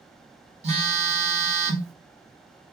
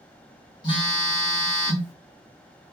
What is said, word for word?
(no speech)